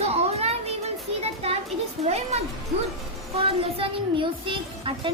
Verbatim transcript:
So overall we will see that, that it is very much good for listening music, attending